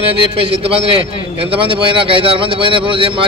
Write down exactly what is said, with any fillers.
అని చెప్పేసి ఇంతమందిని ఎంతమంది పోయినా ఒక ఐదారు మంది పోయిన రోజు ఏం